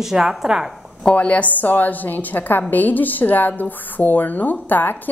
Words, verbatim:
já trago. Olha só, gente, acabei de tirar do forno, tá? Aqui